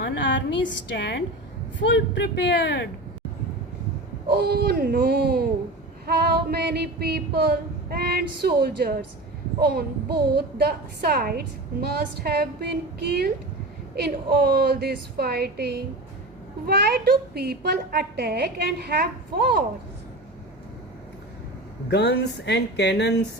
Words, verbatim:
army stand full prepared. Oh no! How many people and soldiers on both the sides must have been killed in all this fighting. Why do people attack and have wars? Guns and cannons